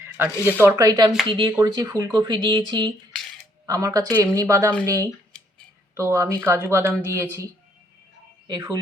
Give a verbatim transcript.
আর এই যে তরকারিটা আমি কী দিয়ে করেছি, ফুলকপি দিয়েছি, আমার কাছে এমনি বাদাম নেই তো আমি কাজু বাদাম দিয়েছি। এই ফুল